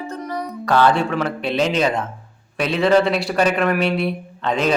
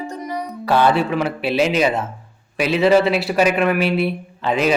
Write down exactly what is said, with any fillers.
కాదు, ఇప్పుడు మనకు పెళ్ళైంది కదా, పెళ్లి తర్వాత నెక్స్ట్ కార్యక్రమం ఏంది? అదే కదా.